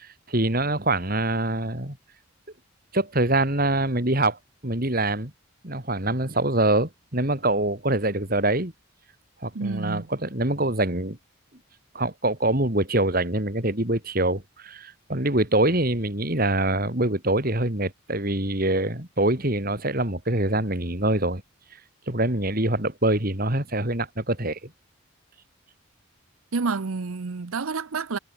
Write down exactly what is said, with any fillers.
thì nó khoảng à, trước thời gian à, mình đi học mình đi làm, nó khoảng năm đến sáu giờ, nếu mà cậu có thể dậy được giờ đấy, hoặc Ừ. là có thể nếu mà cậu rảnh, họ cậu có một buổi chiều rảnh thì mình có thể đi bơi chiều. Còn đi buổi tối thì mình nghĩ là bơi buổi tối thì hơi mệt, tại vì ờ, tối thì nó sẽ là một cái thời gian mình nghỉ ngơi rồi, lúc đấy mình lại đi hoạt động bơi thì nó sẽ hơi nặng cho cơ thể. Nhưng mà tớ có thắc mắc là